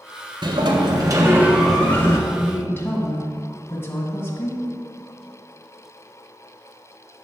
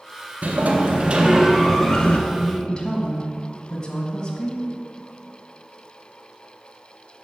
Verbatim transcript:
Tell me, that's all it must be.